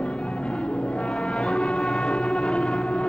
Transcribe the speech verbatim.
(no speech)